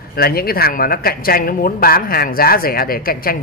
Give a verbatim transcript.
là những cái thằng mà nó cạnh tranh, nó muốn bán hàng giá rẻ để cạnh tranh